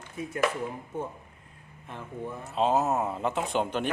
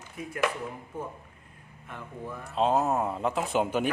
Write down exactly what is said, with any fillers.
ที่จะสวมพวกหัวอ๋อเราต้องสวมตัวนี้